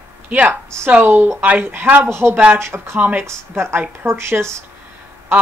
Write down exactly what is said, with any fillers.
yeah, so I have a whole batch of comics that I purchased